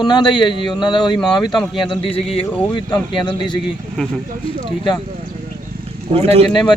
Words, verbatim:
ਉਹਨਾਂ ਦਾ ਹੀ ਹੈ ਜੀ, ਉਹਨਾਂ ਦਾ ਉਹਦੀ ਮਾਂ ਵੀ ਧਮਕੀਆਂ ਦਿੰਦੀ ਸੀਗੀ, ਉਹ ਵੀ ਧਮਕੀਆਂ ਦਿੰਦੀ ਸੀਗੀ। ਠੀਕ ਆ, ਉਹਨੇ ਜਿੰਨੇ